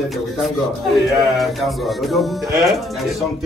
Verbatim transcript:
We thank God. Yeah. We thank God. Eh? There is something.